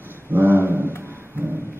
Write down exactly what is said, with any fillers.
và